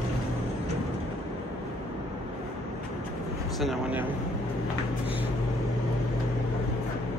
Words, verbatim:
Send that one down.